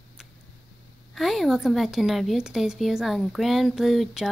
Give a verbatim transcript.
Hi and welcome back to another review. Today's video is on Granblue Job